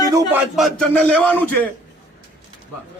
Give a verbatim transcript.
કીધું પાંચ પાંચ જણને લેવાનું છે.